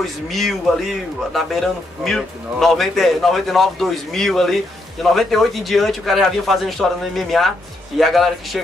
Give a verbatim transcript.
dois mil ali, na beirando noventa e nove, dois mil ali. De noventa e oito em diante o cara já vinha fazendo história no M M A. E a galera que chega